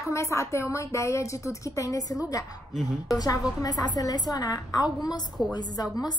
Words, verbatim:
começar a ter uma ideia de tudo que tem nesse lugar. Uhum. Eu já vou começar a selecionar algumas coisas, algumas